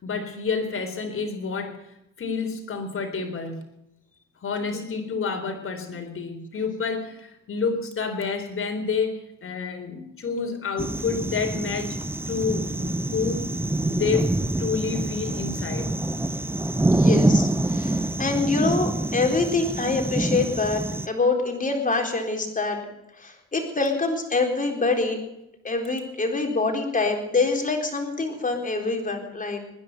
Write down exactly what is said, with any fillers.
but real fashion is what feels comfortable, honesty to our personality. People looks the best when they uh, choose outfit that match to who they truly feel inside. Yes. And you know, everything I appreciate but about Indian fashion is that it welcomes everybody, every every body type. There is like something for everyone. Like